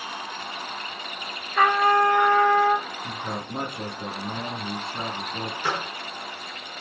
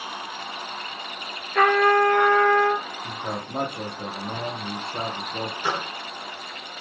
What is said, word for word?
He felt much as the man who tried to go.